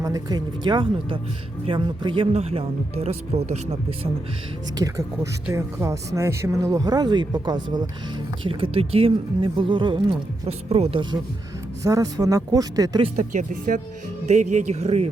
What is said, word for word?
Манекень вдягнута, прям ну, приємно глянути. Розпродаж написано, скільки коштує. Класно. Я ще минулого разу її показувала, тільки тоді не було ну, розпродажу. Зараз вона коштує триста п'ятдесят дев'ять гривень.